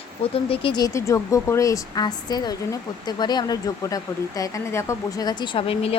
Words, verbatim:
প্রথম থেকে যেহেতু যজ্ঞ করে আসছে ওই জন্য প্রত্যেকবারেই আমরা যজ্ঞটা করি। তাই এখানে দেখো বসে গেছি সবাই মিলে